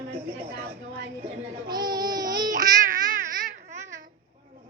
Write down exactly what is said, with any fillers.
Pinagagawa niyo siya dalawa.